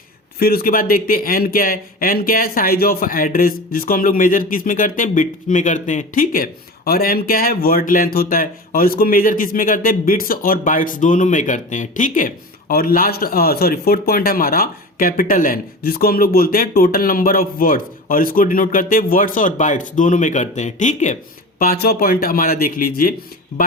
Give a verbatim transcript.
फिर उसके बाद देखते हैं एन क्या है। एन क्या है, साइज ऑफ एड्रेस, जिसको हम लोग मेजर किस में करते हैं, बिट में करते हैं, ठीक है। और एम क्या है, वर्ड लेंथ होता है, और इसको मेजर किस में करते हैं, बिट्स और बाइट्स दोनों में करते हैं, ठीक है। और लास्ट सॉरी फोर्थ पॉइंट है हमारा कैपिटल एन, जिसको हम लोग बोलते हैं टोटल नंबर ऑफ वर्ड्स, और इसको डिनोट करते हैं वर्ड्स और बाइट्स दोनों में करते हैं, ठीक है। पांचवा पॉइंट हमारा देख लीजिए,